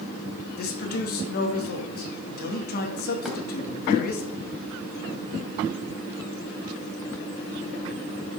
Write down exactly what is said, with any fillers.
This produced no result until he tried substituting various